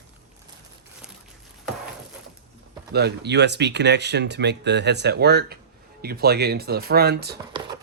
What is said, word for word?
The U S B connection to make the headset work. You can plug it into the front.